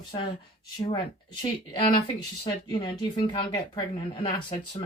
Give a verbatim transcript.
So she went, she, and I think she said, you know, do you think I'll get pregnant? And I said to